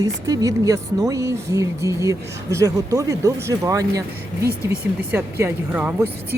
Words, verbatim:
Диски від м'ясної гільдії, вже готові до вживання, двісті вісімдесят п'ять грам. Ось в цій